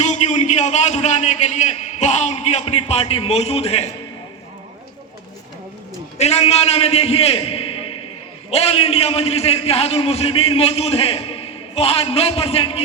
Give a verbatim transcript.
क्योंकि उनकी आवाज उठाने के लिए वहां उनकी अपनी पार्टी मौजूद है। तेलंगाना में देखिए ऑल इंडिया मजलिस इत्तेहादुल मुस्लिमीन मौजूद है, वहां नौ परसेंट की